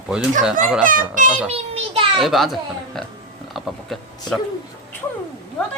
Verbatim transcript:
보여 좀 해. 아 그래 알았어 알았어. 여기 앉아. 그래 해. 아빠 볼게. 들어.